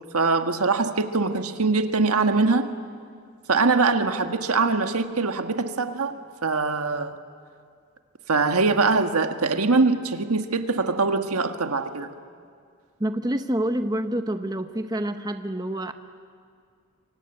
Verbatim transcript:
فبصراحة سكت وما كانش في مدير تاني أعلى منها. فأنا بقى اللي ما حبيتش أعمل مشاكل وحبيت أكسبها. ف فهي بقى ز- تقريبا شافتني سكت فتطورت فيها أكتر بعد كده. انا كنت لسه هقولك برضو، طب لو في فعلا حد اللي هو